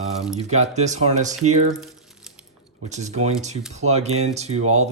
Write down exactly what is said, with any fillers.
Um, you've got this harness here, which is going to plug into all the